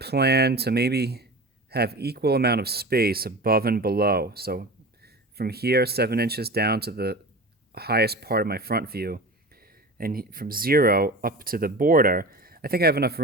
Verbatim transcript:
plan to maybe have equal amount of space above and below. So from here, seven inches down to the highest part of my front view, and from zero up to the border, I think I have enough room